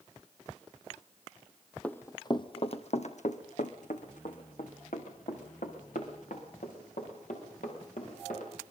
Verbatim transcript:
(no speech)